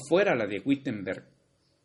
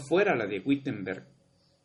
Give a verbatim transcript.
fuera la de Wittenberg.